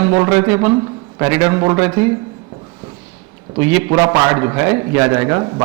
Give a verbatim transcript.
बोल रहे थे अपन, पेरिडर्म बोल रहे थे, तो ये पूरा पार्ट जो है ये आ जाएगा